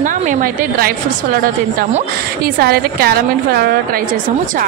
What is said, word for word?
మేమైతే dry fruits ఫలాడా తింటాము. ఈసారి అయితే క్యారమెల్ ఫలాడా ట్రై చేసాము.